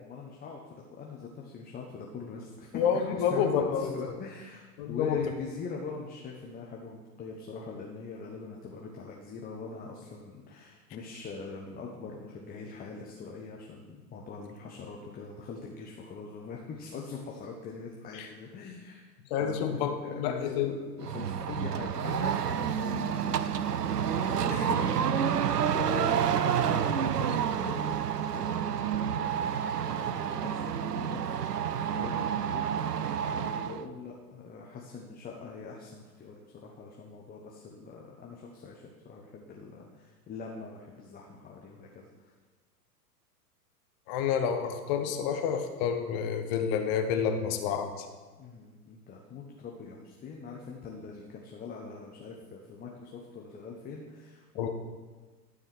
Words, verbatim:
ما انا مش هقعد في ده كله، انا ذات نفسي مش هقعد في ده كله لسه. هو ده اوفر. ده منطقي. والجزيرة بقى مش شايف إنها حاجة منطقية بصراحة، لأن هي غالبا هتبقى بيت على جزيرة، وأنا أصلا مش آه، من أكبر مشجعي الحياة الاستوائية عشان موضوع الحشرات وكده. دخلت الجيش فخلاص بقى مش عايز أشوف حشرات تاني في حياتي. مش عايز اشوف بط لا ايه تاني. أي حاجة. بقول لا، آه، حاسس إن الشقة هي أحسن اختيار بصراحة، علشان موضوع بس ال- أنا شخص عايش بصراحة، بحب ال- اللمة، بحب الزحمة حواليه وهكذا. انا لو اختار الصراحه اختار فيلا، اللي هي فيلا بمزرعه مثلا. مم. انت هتموت وتربي جاموستين. عارف انت اللي كان شغال على مش عارف في مايكروسوفت ولا شغال فين، و-